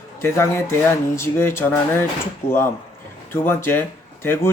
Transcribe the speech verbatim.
대상에 대한 인식을 전하는 촉구함. 두 번째, 대구